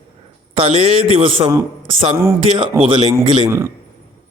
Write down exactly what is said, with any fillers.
തലേ ദിവസം സന്ധ്യ മുതലെങ്കിലും